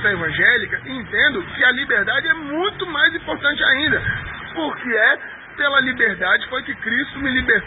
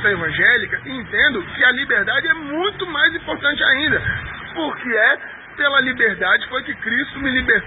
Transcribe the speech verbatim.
evangélica, entendo que a liberdade é muito mais importante ainda, porque é pela liberdade foi que Cristo me libertou.